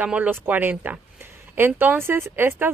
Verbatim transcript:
completamos los cuarenta. Entonces, estas